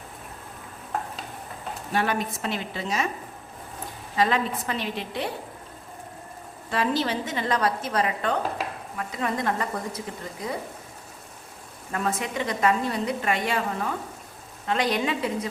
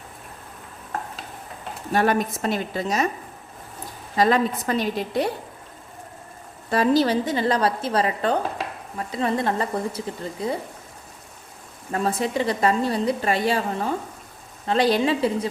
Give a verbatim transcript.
நல்லா மிக்ஸ் பண்ணி விட்டுருங்க. நல்லா மிக்ஸ் பண்ணி விட்டுட்டு தண்ணி வந்து நல்லா வற்றி வரட்டும். மட்டன் வந்து நல்லா கொதிச்சுக்கிட்டு இருக்கு. நம்ம சேர்த்துருக்க தண்ணி வந்து ட்ரை ஆகணும். நல்லா எண்ணெய் பிரிஞ்சு